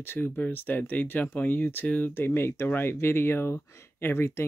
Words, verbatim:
YouTubers that they jump on YouTube, they make the right video, everything